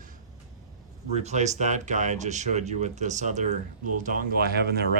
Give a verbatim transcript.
replace that guy I just showed you with this other little dongle I have in there right